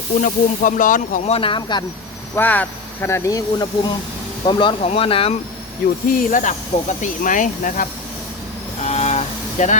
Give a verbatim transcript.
อุณหภูมิความร้อนของหม้อน้ำกันว่าขณะนี้อุณหภูมิความร้อนของหม้อน้ำอยู่ที่ระดับปกติไหมนะครับจะได้